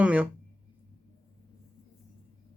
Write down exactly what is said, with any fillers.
olmuyor.